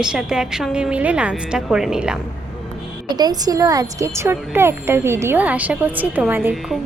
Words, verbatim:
এর সাথে একসঙ্গে মিলে লাঞ্চটা করে নিলাম। এটাই ছিল আজকে ছোট্ট একটা ভিডিও। আশা করছি তোমাদের খুব